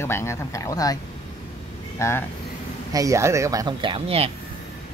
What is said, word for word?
các bạn tham khảo thôi. Đó. Hay dở thì các bạn thông cảm nha.